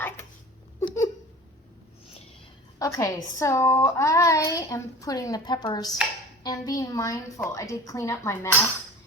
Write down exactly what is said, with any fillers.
Okay, so I am putting the peppers and being mindful. I did clean up my mess.